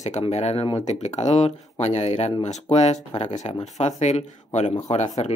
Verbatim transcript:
Se cambiará en el multiplicador o añadirán más quests para que sea más fácil, o a lo mejor hacerlo